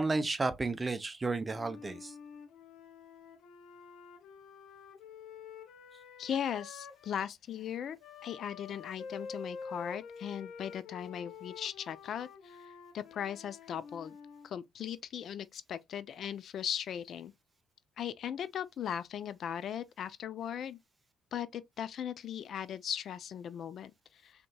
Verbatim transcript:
Online shopping glitch during the holidays. Yes, last year I added an item to my cart, and by the time I reached checkout, the price has doubled. Completely unexpected and frustrating. I ended up laughing about it afterward, but it definitely added stress in the moment.